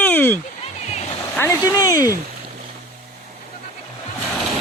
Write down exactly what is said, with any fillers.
Ani sini.